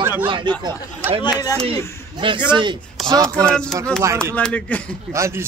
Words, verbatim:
الله عليكم. ميرسي ميرسي. شكرا. بارك الله عليك.